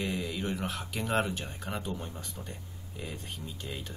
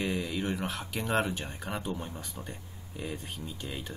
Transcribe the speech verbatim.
えー、いろいろな発見があるんじゃないかなと思いますので、えー、ぜひ見ていただ